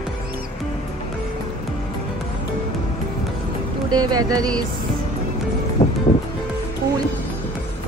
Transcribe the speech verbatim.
Today weather is cool.